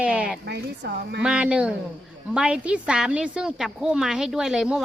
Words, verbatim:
แปดใบที่สองมาหนึ่งใบที่สามนี่ซึ่งจับคู่มาให้ด้วยเลยเมื่อ